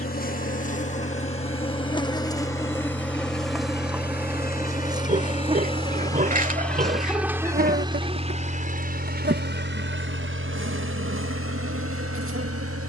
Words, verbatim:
(no speech)